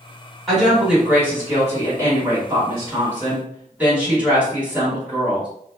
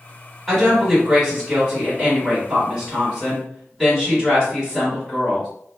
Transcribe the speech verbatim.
"I don't believe Grace is guilty at any rate," thought Miss Thompson. Then she addressed the assembled girls.